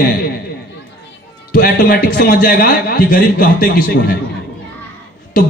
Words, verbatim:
तो ऑटोमेटिक समझ जाएगा कि गरीब कहते किसको है। तो